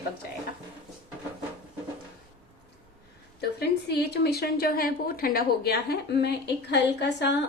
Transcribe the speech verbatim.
पक जाएगा। तो फ्रेंड्स ये जो मिश्रण जो है वो ठंडा हो गया है। मैं एक हल्का सा